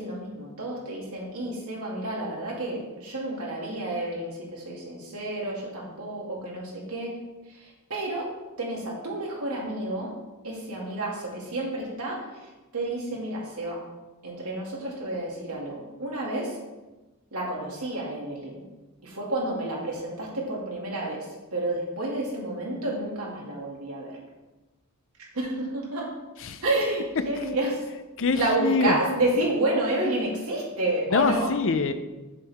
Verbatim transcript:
Lo mismo, todos te dicen, y Seba, mirá, la verdad que yo nunca la vi a Evelyn, si te soy sincero, yo tampoco, que no sé qué. Pero tenés a tu mejor amigo, ese amigazo que siempre está, te dice, mira, Seba, entre nosotros te voy a decir algo. Una vez la conocí a Evelyn y fue cuando me la presentaste por primera vez, pero después de ese momento nunca más la volví a ver. ¿Qué ¿Qué la buscas? Decís, bueno, Evelyn existe. No, no, sí.